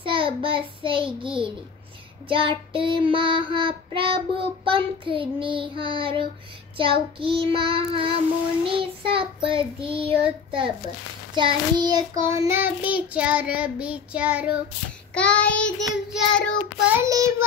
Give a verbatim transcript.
सब सई गिरी। जाट महाप्रभु पंख निहारो, चौकी महामुनि सप दियो तब। चाहिए कौन विचार विचारो, काई दिव्य रूप